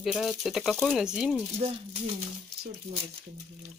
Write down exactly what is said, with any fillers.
Собирается. Это какой у нас зимний? Да, зимний. Сорт майский называется.